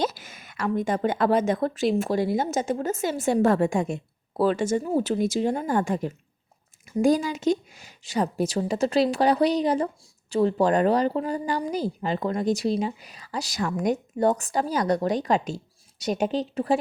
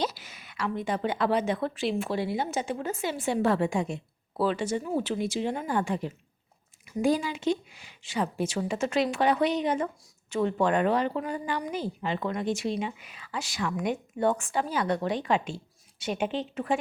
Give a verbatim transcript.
আমি তারপরে আবার দেখো ট্রিম করে নিলাম যাতে পুরো সেম সেমভাবে থাকে, কোলটা যেন উঁচু নিচু যেন না থাকে। দেন আর কি সব পেছনটা তো ট্রিম করা হয়েই গেল, চুল পড়ারও আর কোনো নাম নেই আর কোনো কিছুই না। আর সামনের লক্সটা আমি আগাগোড়াই কাটি, সেটাকে একটুখানি